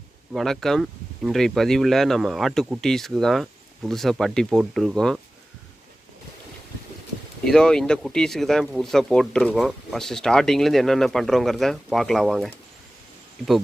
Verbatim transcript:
வணக்கம். இன்றைய பதிவில் நம்ம ஆட்டுக்குட்டீஸுக்கு தான் புதுசாக பட்டி போட்டிருக்கோம். இதோ இந்த குட்டீஸுக்கு தான் புதுசாக போட்டிருக்கோம். ஃபஸ்ட்டு ஸ்டார்டிங்லேருந்து என்னென்ன பண்ணுறோங்கிறத பார்க்கலாம் வாங்க. இப்போ